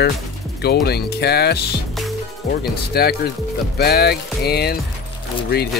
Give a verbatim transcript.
Golden Cash, Oregon Stacker, the bag, and we'll read his